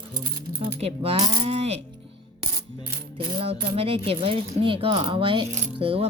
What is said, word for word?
ก็เก็บไว้ถึงเราจะไม่ได้เก็บไว้นี่ก็เอาไว้ถือว่า